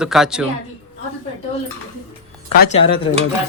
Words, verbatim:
ಕಾಚು ಕಾಚು ಯಾರ ಹತ್ರ ಇರೋದು?